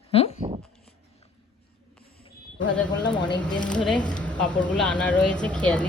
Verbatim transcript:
হুম ভাজা করলাম, অনেক দিন ধরে পাঁপড়গুলো আনা রয়েছে খেয়ালি